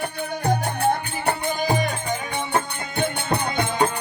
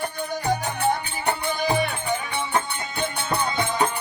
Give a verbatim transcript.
(no speech)